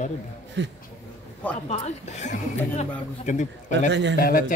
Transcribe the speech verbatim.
Apaan? Ganti pelet pelet